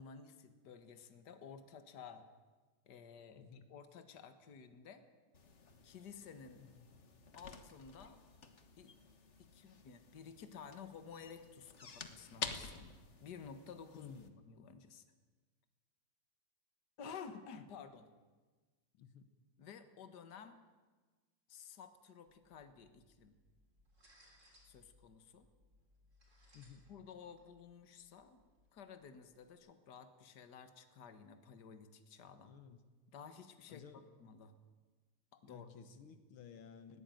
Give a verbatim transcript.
Manisi bölgesinde Orta Çağ, e, bir Orta Çağ köyünde kilisenin altında iki, bir iki tane Homo erectus kafatasına bir nokta dokuz milyon yıl öncesi. Pardon. Ve o dönem subtropikal bir iklim söz konusu. Burada o bulunmuşsa Karadeniz'de de çok rahat bir şeyler çıkar yine Paleolitik çağdan. Evet. Daha hiçbir şey Acaba... kalmadı. Doğru. Ya kesinlikle yani.